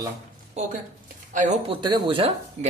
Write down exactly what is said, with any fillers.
Okay, I hope প্রত্যেকে বোঝা গেছে।